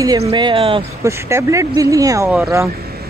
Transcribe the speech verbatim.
लिए मैं कुछ टैबलेट भी लिए और